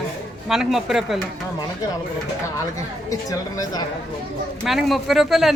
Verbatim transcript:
మనకు ముప్పై రూపాయలు మనకు ముప్పై రూపాయలు